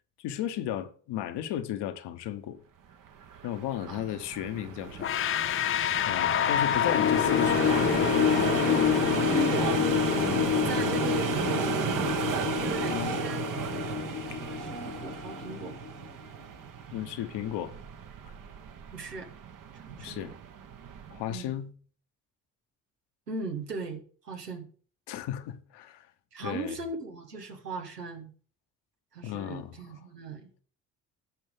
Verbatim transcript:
据说是叫买的时候就叫长生果，但我忘了它的学名叫啥，啊，但是不在你这四个选项。那是苹果？不是。是花生。嗯，对，花生。长生果就是花生，它是这样说的。